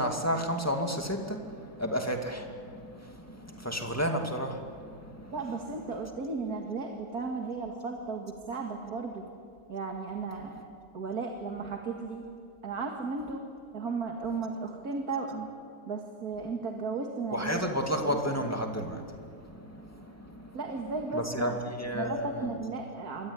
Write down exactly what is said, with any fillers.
على الساعه خمسة ونص ستة ابقى فاتح، فشغلانه بصراحه. لا بس انت قلت لي ان ولاء بتعمل هي الخلطه وبتساعدك برضو، يعني انا ولاء لما حكيت لي انا عارفه ان انتوا هما هما اختين توأم، بس انت اتجوزت من وحياتك بتلخبط بينهم لحد دلوقتي. لا ازاي بس, بس يعني مراتك نجلاء